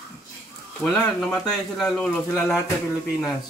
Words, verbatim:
Wala, namatay sila lolo, sila lahat sa Pilipinas.